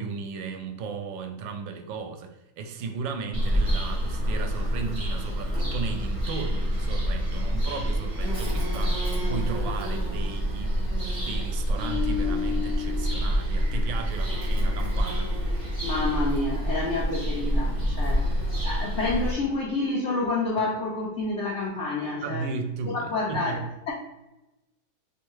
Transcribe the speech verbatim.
unire un po' entrambe le cose, e sicuramente nella costiera sorrentina, soprattutto nei dintorni di Sorrento, non proprio Sorrento città, puoi trovare dei, dei ristoranti veramente eccezionali. A te piace la cucina campana? Mamma mia, è la mia preferita, cioè prendo cinque chili solo quando varco il confine della Campania, cioè, solo a Addirittura. guardare.